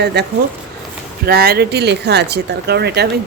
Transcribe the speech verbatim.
দেখো প্রায়োরিটি লেখা আছে, তার কারণ এটা আমি